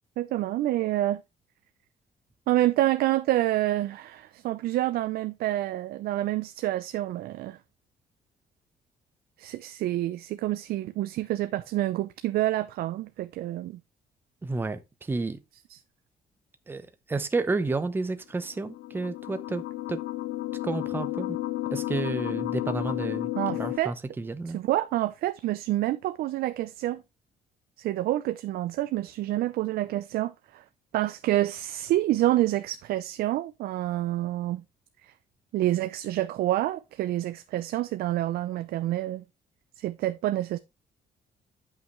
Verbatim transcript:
Exactement, mais heu, en même temps, quand, heu, ils sont plusieurs dans le même pa dans la même situation, ben c'est c'est c'est comme s'ils aussi faisaient partie d'un groupe qui veulent apprendre, fait que, hem Ouais, puis euh, est-ce que eux ils ont des expressions que toi t'as- t'as- tu comprends pas? Est-ce que, dépendamment de En quelle heure fait, français qu'ils viennent, là? tu vois, en fait, je me suis même pas posé la question. C'est drôle que tu demandes ça, je me suis jamais posé la question. Parce que s'ils ont des expressions, en- les ex... je crois que les expressions, c'est dans leur langue maternelle. C'est peut-être pas nécessaire.